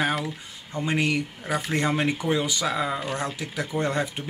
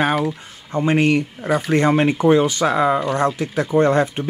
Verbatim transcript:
Now, how many, roughly how many coils uh, or how thick the coil have to be.